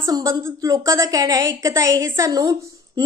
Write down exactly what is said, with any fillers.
ਸੰਬੰਧਿਤ ਲੋਕਾਂ ਦਾ ਕਹਿਣਾ ਹੈ ਇੱਕ ਤਾਂ ਇਹ ਸਾਨੂੰ